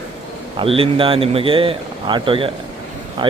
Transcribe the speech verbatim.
ಅಲ್ಲಿಂದ ನಿಮಗೆ ಆಟೋಗೆ